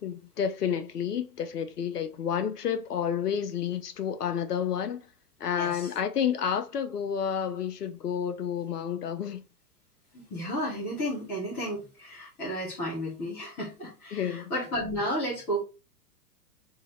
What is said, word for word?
Definitely, definitely. Like one trip always leads to another one. And Yes. I think after Goa, we should go to Mount Abu. Yeah, anything, anything. You know, it's fine with me. But for now, let's hope